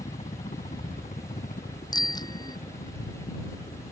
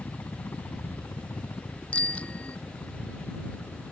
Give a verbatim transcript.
(no speech)